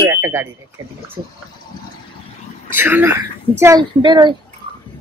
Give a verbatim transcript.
একটা গাড়ি রেখে দিয়েছি। চলো যাই, বেরোই।